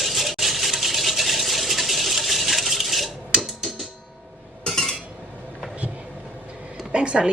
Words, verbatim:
Thanks, Ali.